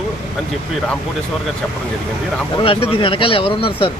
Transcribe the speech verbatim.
అని చెప్పి రామకోటేశ్వర్ గారు చెప్పడం జరిగింది. రామకోటేశ్వర్ ఎవరున్నారు సార్?